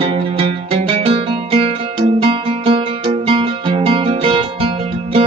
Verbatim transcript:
(no speech)